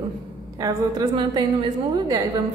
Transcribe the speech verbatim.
As outras mantêm no mesmo lugar. E vamos